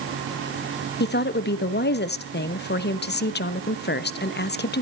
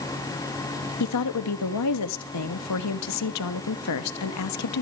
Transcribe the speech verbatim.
He thought it would be the wisest thing for him to see Jonathan first and ask him to